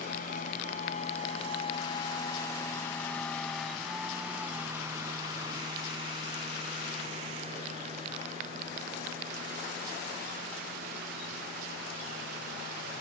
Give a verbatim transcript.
(no speech)